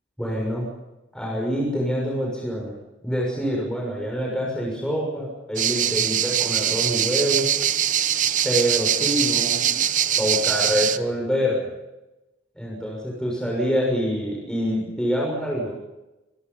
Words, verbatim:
Bueno, ahí tenías dos opciones. Decir, bueno, allá en la casa hay sopa, hay lentejitas con arroz y huevo, pero si no, toca resolver. Entonces tú salías y, y digamos algo.